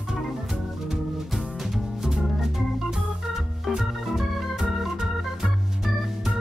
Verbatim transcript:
(no speech)